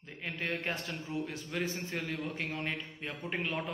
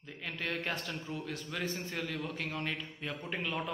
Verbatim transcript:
The entire cast and crew is very sincerely working on it. We are putting a lot of